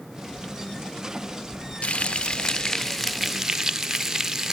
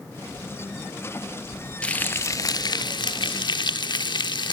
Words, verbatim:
(no speech)